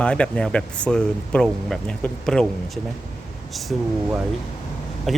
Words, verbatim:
ไม้แบบแนวแบบเฟิร์นโปร่งแบบนี้เป็นโปร่งใช่ไหมสวย